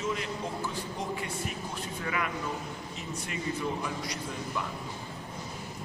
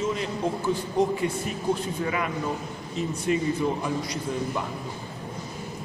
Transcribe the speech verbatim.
o, o che si costituiranno in seguito all'uscita del bando.